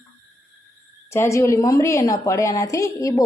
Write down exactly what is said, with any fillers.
જાજી ઓલી મમરી એ ન પડે એનાથી એ બહુ